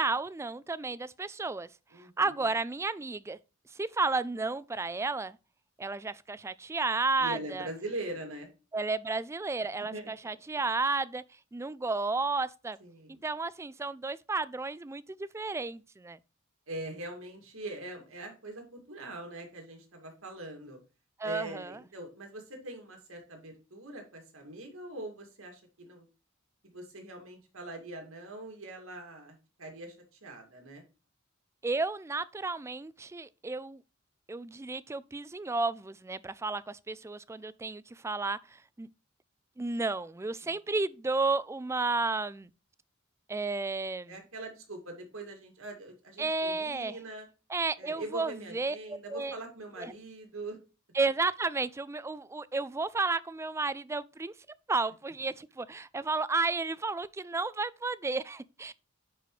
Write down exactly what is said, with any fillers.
ou não também das pessoas. Uhum. Agora, a minha amiga, se fala não pra ela, ela já fica chateada. E ela é brasileira, né? Ela é brasileira, ela fica chateada, não gosta. Sim. Então, assim, são dois padrões muito diferentes, né? É, realmente é é a coisa cultural, né, que a gente estava falando. Eh, Aham. então, mas você tem uma certa abertura com essa amiga ou você acha que não que você realmente falaria não e ela ficaria chateada, né? Eu, naturalmente, eu eu diria que eu piso em ovos, né, pra falar com as pessoas quando eu tenho que falar n não. Eu sempre dou uma, É eh aquela desculpa, depois a gente a a gente É, combina, é, eh, eu eu vou vou ver minha ver agenda, vou falar com meu marido. Exatamente, o meu o o eu vou falar com o meu marido é o principal, porque, tipo, eu falo: "Ai, ele falou que não vai poder".